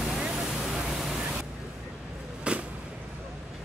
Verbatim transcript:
(no speech)